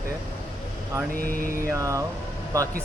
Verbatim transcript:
आणि बाकी